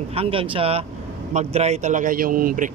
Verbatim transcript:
hanggang sa mag-dry talaga yung brake